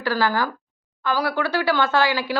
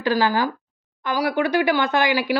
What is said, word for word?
இருந்தாங்க. அவங்க கொடுத்து விட்ட மசாலா எனக்கு இன்னும்